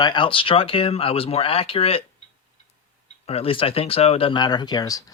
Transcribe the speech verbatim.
I outstruck him. I was more accurate. Or at least I think so. It doesn't matter. Who cares?